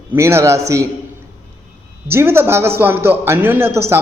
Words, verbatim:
మీనరాశి జీవిత భాగస్వామితో అన్యోన్యత